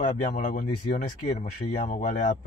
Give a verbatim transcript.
Poi abbiamo la condivisione schermo, scegliamo quale app